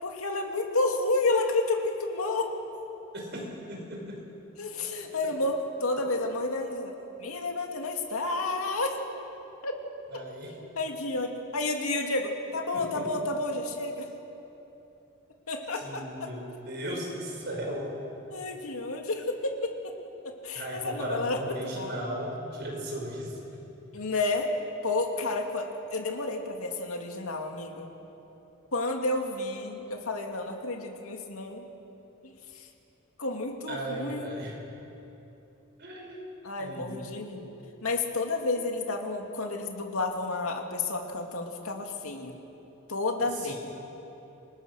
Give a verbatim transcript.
Porque ela é muito ruim, ela canta muito mal. Aí a mão, toda vez a mãe vai dizendo, me levanta, não está. Aí, aí, Dio, aí o Dio, Diego, tá bom, tá bom, tá bom, já chega. Meu Deus do céu. Ai, que ódio. Ai, comparado com o original, Jesus. Né? Pô, cara, eu demorei pra ver a cena original, amigo. Quando eu vi, eu falei, não, não acredito nisso, não. Ficou muito ruim. Ai, morro de rir. Mas toda vez eles davam, quando eles dublavam a, a pessoa cantando, ficava feio. Toda vez.